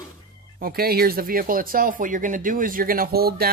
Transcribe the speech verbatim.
Okay, here's the vehicle itself. What you're going to do is you're going to hold down